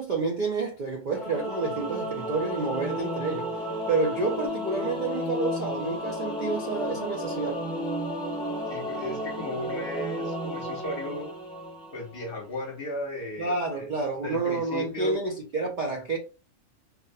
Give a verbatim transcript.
también tiene esto, de que puedes crear como distintos escritorios y moverte entre ellos. Pero yo particularmente nunca lo he usado, nunca he sentido esa, esa necesidad. Sí, pues es que como uno es, uno es usuario, pues vieja guardia de, Claro, de- claro, uno del no, no principio. entiende ni siquiera para qué.